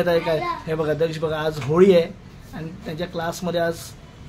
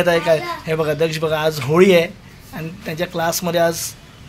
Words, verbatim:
आहे काय हे बघा दक्ष बघा आज होळी आहे आणि त्यांच्या क्लासमध्ये आज